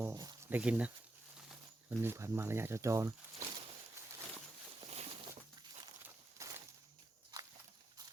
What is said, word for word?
ได้กินนะมันมีพันมาระยะจอๆนะ